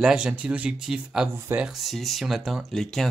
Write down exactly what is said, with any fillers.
Là, j'ai un petit objectif à vous faire. Si, si on atteint les quinze